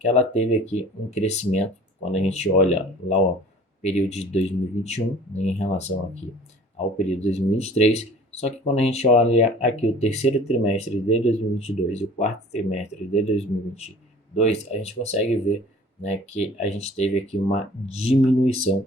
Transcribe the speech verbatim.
que ela teve aqui um crescimento, quando a gente olha lá o período de dois mil e vinte e um, né, em relação aqui ao período de dois mil e vinte e três, só que quando a gente olha aqui o terceiro trimestre de dois mil e vinte e dois e o quarto trimestre de dois mil e vinte e dois, a gente consegue ver, né, que a gente teve aqui uma diminuição